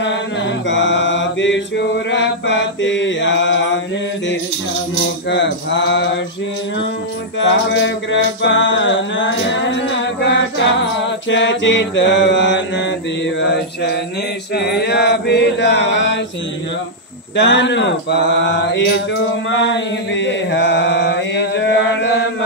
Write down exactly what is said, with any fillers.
शूरपतियानिधि मुखभाषिणो तव कृपानयन कटाक्ष चितवन दिवस निशयभिलाषिणो तनु पायितु मयि विहाय जल